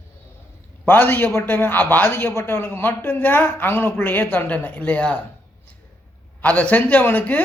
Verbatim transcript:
பாதிக்கப்பட்டவன் பாதிக்கப்பட்டவனுக்கு மட்டும்தான் அங்கனுக்குள்ளேயே தண்டனை இல்லையா? அதை செஞ்சவனுக்கு